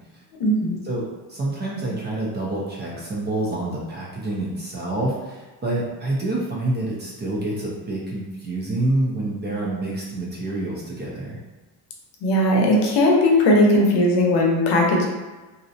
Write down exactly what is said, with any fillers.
So sometimes I try to double check symbols on the packaging itself, but I do find that it still gets a bit confusing when there are mixed materials together. Yeah, it can be pretty confusing when packaging